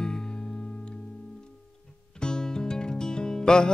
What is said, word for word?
But